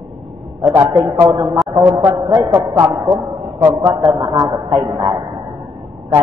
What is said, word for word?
ở đặt tinh khôn mà khôn quật lấy cục sòng cũng khôn quật đơn mà hai được thay này